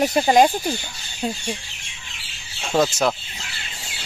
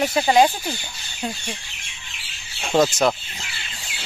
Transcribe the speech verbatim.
शक्ल ऐसी थी। अच्छा